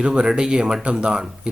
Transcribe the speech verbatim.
இருவரிடையே மட்டும்தான்